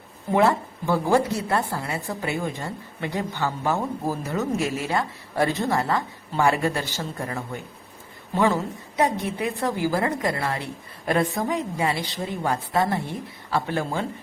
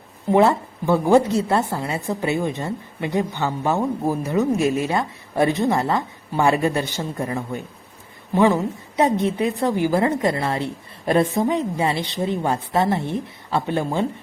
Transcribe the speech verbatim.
मुळात भगवद्गीता सांगण्याचं प्रयोजन म्हणजे भांबावून गोंधळून गेलेल्या अर्जुनाला मार्गदर्शन करणं होय. म्हणून त्या गीतेचं विवरण करणारी रसमय ज्ञानेश्वरी वाचतानाही आपलं मन